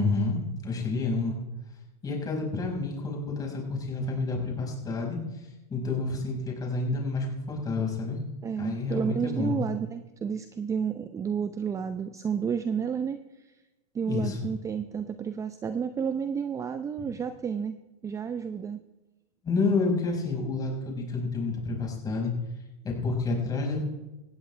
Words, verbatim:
Uhum, o chileno. E a casa, pra mim, quando eu botar essa cortina, vai me dar privacidade. Então eu vou sentir a casa ainda mais confortável, sabe? É, Aí pelo realmente é menos de um bom. lado, né? Que tu disse que de um, do outro lado são duas janelas, né? De um lado Isso. não tem tanta privacidade, mas pelo menos de um lado já tem, né? Já ajuda. Não, é porque assim, o lado que eu digo que eu não tenho muita privacidade é porque atrás da